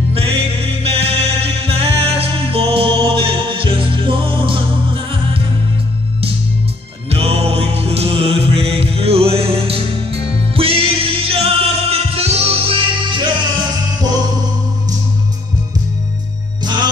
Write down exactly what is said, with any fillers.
Make magic last for more than just one night. I know we could break through it. We could just get to it just one.